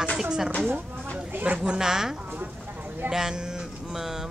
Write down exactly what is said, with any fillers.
Asik, seru, berguna, dan